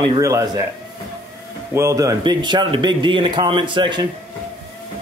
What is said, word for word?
realize that. Well done. Big shout out to Big D in the comment section.